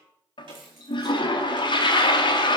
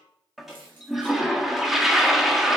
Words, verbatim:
(no speech)